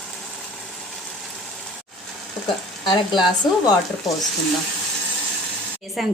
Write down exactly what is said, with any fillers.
ఒక అర glass water పోసుకుందాం. వేసాం